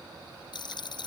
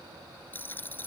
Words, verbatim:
(no speech)